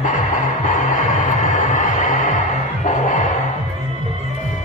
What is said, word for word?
(no speech)